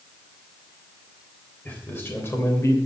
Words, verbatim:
If this gentleman be